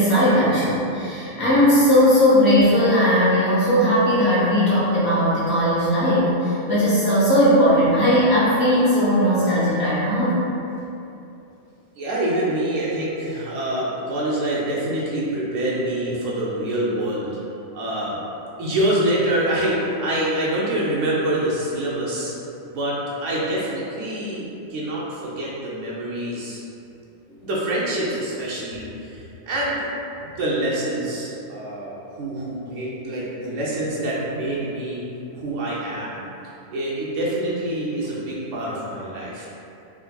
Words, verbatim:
Life actually. And I'm so, so grateful and, you know, so happy that we talked about the college life, which is uh, so important. I am feeling so nostalgic right now. Yeah, even me, I think uh, college life definitely prepared me for the real world. Uh, Years later, I, I, I don't even remember the syllabus, but I definitely cannot forget the memories, the friendships especially, and the lessons uh, who who made like the lessons that made me who I am. It, it definitely is a big part of my life.